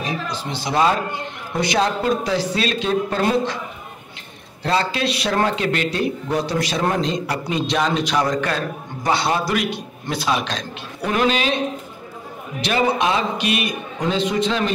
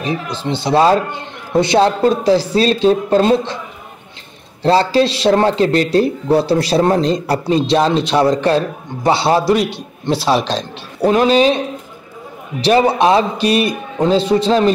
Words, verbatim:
इसमें सवार होशियारपुर तहसील के प्रमुख राकेश शर्मा के बेटे गौतम शर्मा ने अपनी जान न्यौछावर कर बहादुरी की मिसाल कायम की। उन्होंने जब आग की उन्हें सूचना मिली